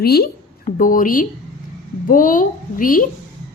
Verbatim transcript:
री डोरी, बो री